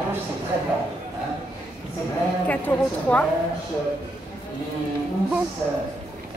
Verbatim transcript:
quatre euros trois. Bon.